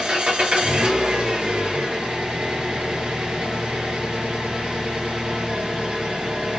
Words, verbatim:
(no speech)